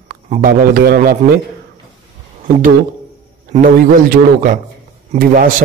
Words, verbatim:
बाबा बद्रीनाथ में दो नवयुगल जोड़ों का विवाह